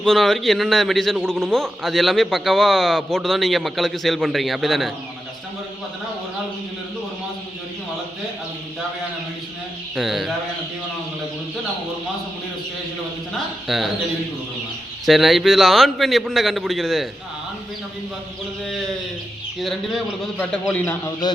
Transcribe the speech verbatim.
முப்பது நாள் வரைக்கும் என்னென்ன மெடிசன் கொடுக்கணுமோ அது எல்லாமே பக்காவாக போட்டு தான் நீங்கள் மக்களுக்கு சேல் பண்ணுறீங்க, அப்படி தானே? கஸ்டமருக்கு பார்த்தீங்கன்னா ஒரு நாள் குஞ்சிலிருந்து ஒரு மாதம் குஞ்சு வரைக்கும் வளர்த்து அதுக்கு தேவையான மெடிசனு தேவையான தீவனங்களை கொடுத்து நம்ம ஒரு மாதம் முடிகிற ஸ்டேஜில் வந்துச்சுன்னா டெலிவரி கொடுக்குறோம். சரிண்ணா, இப்போ இதில் ஆண் பெண் எப்படின்னா கண்டுபிடிக்கிறது? ஆண் பெண் அப்படின்னு பார்க்கும் பொழுது இது ரெண்டுமே உங்களுக்கு வந்து பெட்டை கோழினா